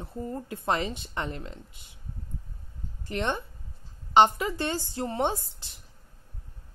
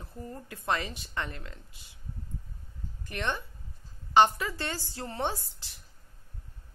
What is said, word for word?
who defines element. Clear? After this, you must